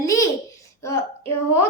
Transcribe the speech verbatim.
його